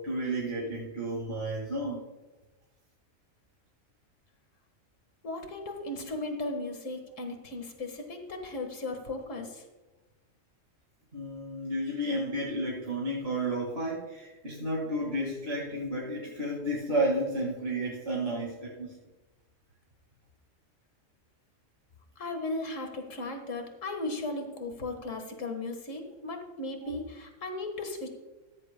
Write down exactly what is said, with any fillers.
to really get into my zone. What kind of instrumental music? Anything specific that helps your focus? Mm, usually ambient electronic or lo-fi. It's not too distracting, but it fills the silence and creates a nice atmosphere. I will have to try that. I usually go for classical music, but maybe I need to switch